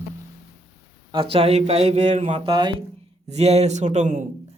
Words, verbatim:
আচ্ছা, এই পাইপের মাথায় জিআইয়ের ছোট মুখ।